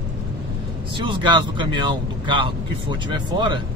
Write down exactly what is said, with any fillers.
Se os gases do caminhão, do carro, do que for, estiver fora,